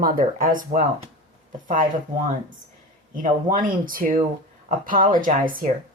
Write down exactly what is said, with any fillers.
mother as well. The Five of Wands. You know, wanting to apologize here.